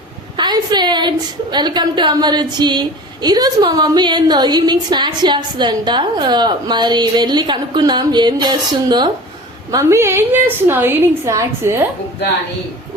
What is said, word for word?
Hi friends, welcome to అమరుచి. ఈరోజు మా mummy ఏందో ఈవినింగ్ స్నాక్స్ చేస్తుందంట. మరి వెళ్ళి కనుక్కున్నాం ఏం చేస్తుందో. మమ్మీ ఏం చేస్తున్నావు ఈవినింగ్ స్నాక్స్?